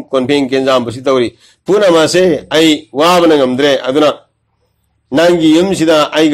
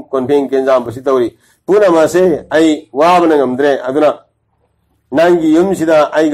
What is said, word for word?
konping kenjam busi tawri puna mase ai wabana ngamdre aduna nangi yum sida ai